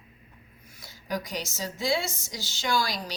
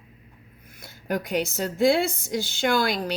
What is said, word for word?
Okay, so this is showing me